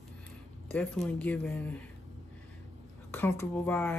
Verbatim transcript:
Definitely giving a comfortable vibe.